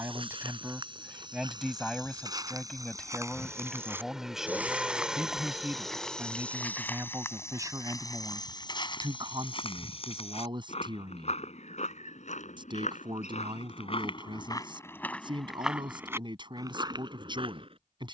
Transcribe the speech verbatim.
violent temper, and desirous of striking a terror into the whole nation, he proceeded, by making examples of Fisher and Moore, to consummate his lawless tyranny. Stake for denying the real presence seemed almost in a transport of joy, and